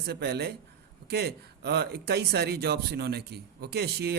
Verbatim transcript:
से पहले ओके कई सारी जॉब्स इन्होंने की। Okay she